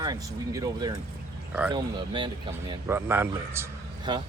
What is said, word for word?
time so we can get over there and right. film the Amanda coming in. About nine minutes. Huh?